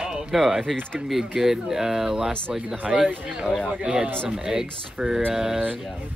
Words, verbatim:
No, I think it's going to be a good uh, last leg of the hike. Oh, yeah. We had some eggs for uh,